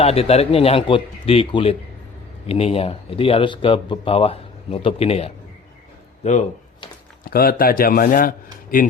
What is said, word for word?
Saat ditariknya nyangkut di kulit ininya, jadi harus ke bawah nutup gini ya. Tuh, ketajamannya in